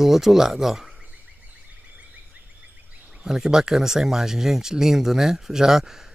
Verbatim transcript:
do outro lado, ó. Olha que bacana essa imagem, gente. Lindo, né? Já